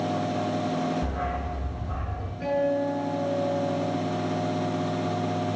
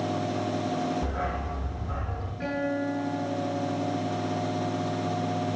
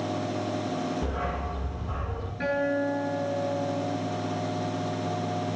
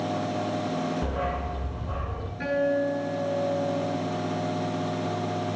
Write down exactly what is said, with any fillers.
(no speech)